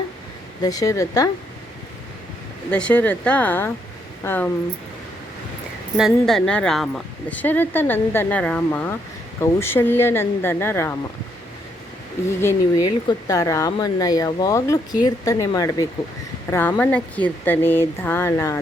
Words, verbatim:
ದಶರಥ ದಶರಥ ನಂದನ ರಾಮ ದಶರಥ ನಂದನ ರಾಮ ಕೌಶಲ್ಯ ನಂದನ ರಾಮ. ಹೀಗೆ ನೀವು ಹೇಳ್ಕೊತಾ ರಾಮನ ಯಾವಾಗಲೂ ಕೀರ್ತನೆ ಮಾಡಬೇಕು. ರಾಮನ ಕೀರ್ತನೆ, ದಾನ